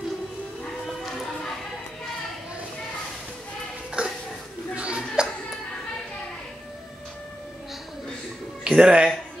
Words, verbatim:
किधर है?